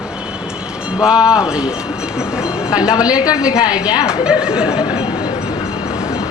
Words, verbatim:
वाह भैया, love letter लिखा है क्या?